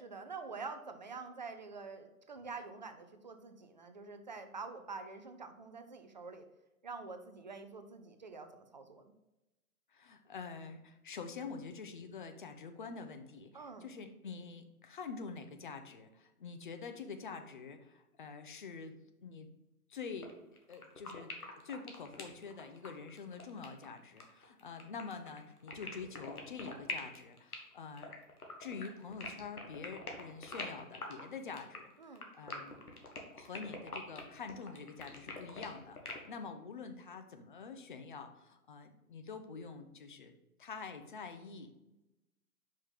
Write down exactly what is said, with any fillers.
是的，那我要怎么样在这个更加勇敢的去做自己呢？就是在把我把人生掌控在自己手里，让我自己愿意做自己，这个要怎么操作呢？呃，首先我觉得这是一个价值观的问题，嗯，就是你看重哪个价值，你觉得这个价值，呃，是你最呃就是最不可或缺的一个人生的重要价值，呃，那么呢，你就追求这一个价值，呃，至于朋友圈别人炫耀的别的价值，嗯，呃，和你的这个看重的这个价值是不一样的。那么无论他怎么炫耀，呃，你都不用就是太在意